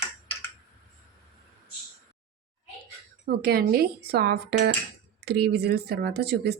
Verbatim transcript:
Okay అండి. So after three whistles తర్వాత చూపిస్తాను.